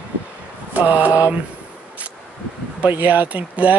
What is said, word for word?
Um, but yeah, I think that